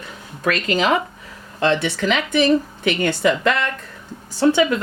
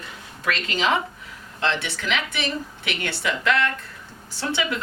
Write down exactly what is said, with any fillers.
breaking up, uh, disconnecting, taking a step back, some type of